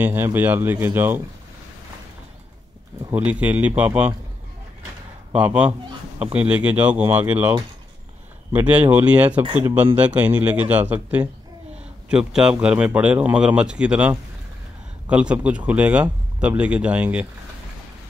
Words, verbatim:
हैं बाजार लेके जाओ। होली खेल ली पापा, पापा अब कहीं लेके जाओ, घुमा के लाओ। बेटे आज होली है, सब कुछ बंद है, कहीं नहीं लेके जा सकते, चुपचाप घर में पड़े रहो मगरमच्छ की तरह। कल सब कुछ खुलेगा तब लेके जाएंगे।